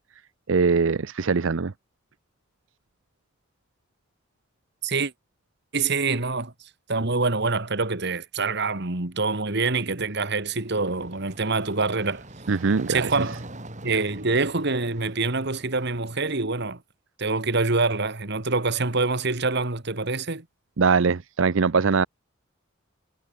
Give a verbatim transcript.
eh, especializándome. Sí, sí, sí, no, está muy bueno. Bueno, espero que te salga mm, todo muy bien y que tengas éxito con el tema de tu carrera. Ujú, Che, gracias. Juan, eh, te dejo que me pide una cosita a mi mujer y bueno, tengo que ir a ayudarla. En otra ocasión podemos ir charlando, ¿te parece? Dale, tranqui, no pasa nada.